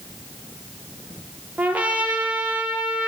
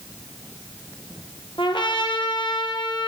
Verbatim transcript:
(no speech)